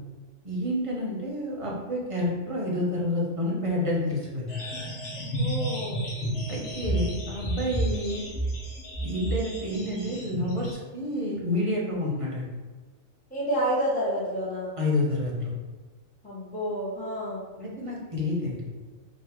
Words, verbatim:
ఏంటనంటే అప్పుడే క్యారెక్టర్ ఐదో తరగతిలోనే బ్యాడ్ అని తెలిసిపోయిందండి. ఓహ్! అయితే ఆ అబ్బాయి ఇండైరెక్ట్ ఏంటంటే లవర్స్‌కి మీడియేటర్ ఉంటున్నాడండి. ఏంటి ఐదో తరగతిలోనా? ఐదో తరగతిలో. అబ్బో! ఆ! అయితే నాకు తెలీదండి.